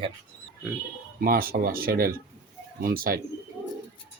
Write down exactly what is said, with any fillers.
মাশাআল্লাহ শেডেল মন সাইড